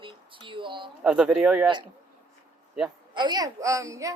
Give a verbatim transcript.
link to you all. Of the video you're asking? Yeah. Oh yeah, um, yeah.